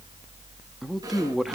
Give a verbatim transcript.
I will do what